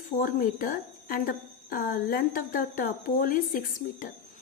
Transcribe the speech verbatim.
four meter and the uh, length of that uh, pole is six meter.